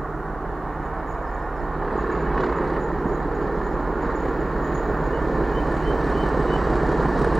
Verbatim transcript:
(no speech)